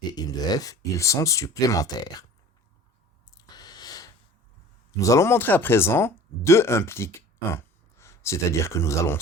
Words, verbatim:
et une de f, ils sont supplémentaires. Nous allons montrer à présent deux implique un, c'est-à-dire que nous allons